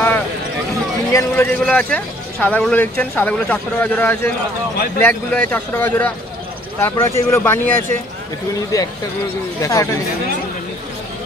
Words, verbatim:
ইন্ডিয়ানগুলো যেগুলো আছে সাদাগুলো দেখছেন, সাদাগুলো চারশো টাকা জোড়া আছে, ব্ল্যাকগুলো চারশো টাকা জোড়া। তারপর আছে এগুলো বানি আছে, একটুখানি যদি একটা করে দেখা